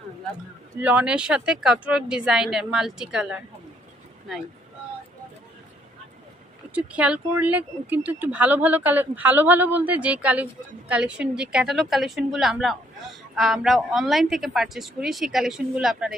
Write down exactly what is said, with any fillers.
লনের সাথে কাটওয়ার্ক ডিজাইনের multi colour নাই, একটু খেয়াল করলে কিন্তু একটু ভালো ভালো কালে ভালো ভালো বলতে যে কালেকশন যে ক্যাটালগ কালেকশনগুলো আমরা আমরা অনলাইন থেকে পারচেস করি সেই কালেকশনগুলো আপনারা